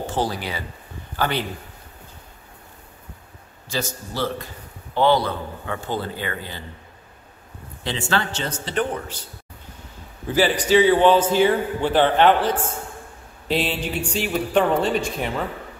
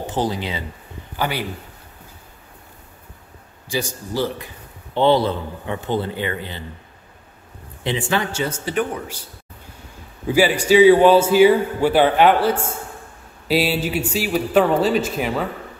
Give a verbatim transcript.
pulling in. I mean, just look. All of them are pulling air in. And it's not just the doors. We've got exterior walls here with our outlets. And you can see with the thermal image camera